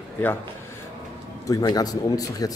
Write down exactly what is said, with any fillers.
Ja, durch meinen ganzen Umzug jetzt